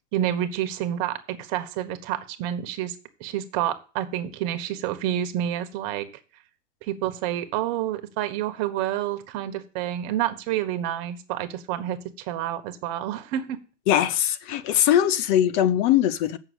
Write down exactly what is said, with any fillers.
you know, reducing that excessive attachment. She's she's got, I think, you know, she sort of views me as like, people say, oh, it's like you're her world kind of thing. And that's really nice, but I just want her to chill out as well. Yes, it sounds as though you've done wonders with her.